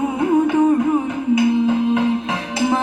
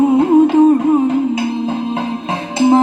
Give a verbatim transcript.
തൊഴുന്നു